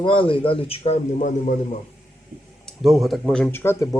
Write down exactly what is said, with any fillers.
І далі чекаємо, нема, нема, нема. Довго так можемо чекати, бо